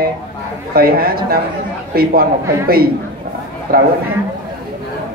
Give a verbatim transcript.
thầy hát năm pi pon một thầy pi rồi